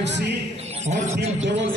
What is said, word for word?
और टीम